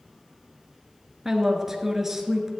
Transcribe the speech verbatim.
I love to go to sleep.